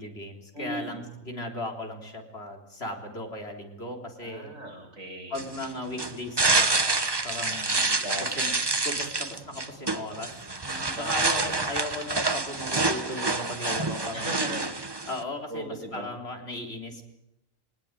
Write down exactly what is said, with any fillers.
Video games, kaya lang Hmm. ginagawa ko lang siya 'pag Sabado o kaya Linggo kasi Ah, 'pag okey. mga weekdays talaga parang kapos Bigat. yung kubos kapos na kapos yung oras. Tsaka ayoko na ayoko nung pabunulit-ulit na paglalaro parang oo, kasi Oo, mas 'di ba? parang mga naiinis.